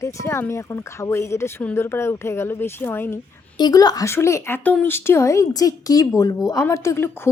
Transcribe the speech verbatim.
উঠেছে, আমি এখন খাবো। এই যেটা সুন্দর পাড়ায় উঠে গেল, বেশি হয়নি। এগুলো আসলে এত মিষ্টি হয় যে কি বলবো, আমার তো এগুলো খুব